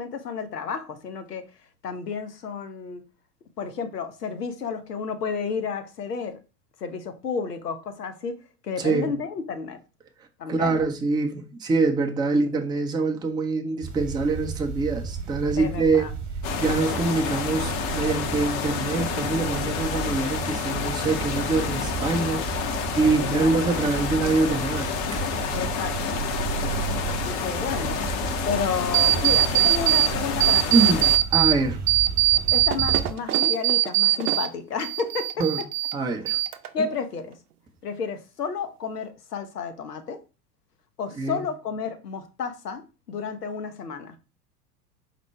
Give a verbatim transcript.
son el trabajo, sino que también son, por ejemplo, servicios a los que uno puede ir a acceder, servicios públicos, cosas así, que dependen sí. de Internet. También. Claro, sí, sí, es verdad, el Internet se ha vuelto muy indispensable en nuestras vidas, tan así es que verdad. Ya nos comunicamos mediante Internet, también nos hacemos familiares que están, no sé, que son de España, y verlos a través de una videollamada. Exacto. Pero, mira, yo tengo una pregunta para ti. A ver. Esta es más, más livianita, más simpática. A ver. ¿Qué prefieres? ¿Prefieres solo comer salsa de tomate o ¿Qué? solo comer mostaza durante una semana?